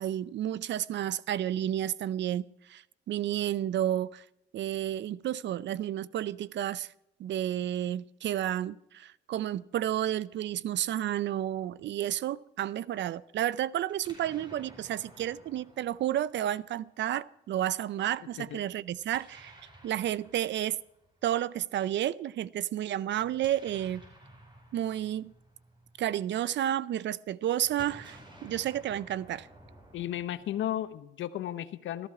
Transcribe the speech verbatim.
hay muchas más aerolíneas también viniendo, eh, incluso las mismas políticas de, que van como en pro del turismo sano y eso han mejorado. La verdad, Colombia es un país muy bonito, o sea, si quieres venir, te lo juro, te va a encantar, lo vas a amar, vas a querer regresar. La gente es todo lo que está bien, la gente es muy amable, eh, muy cariñosa, muy respetuosa. Yo sé que te va a encantar. Y me imagino yo como mexicano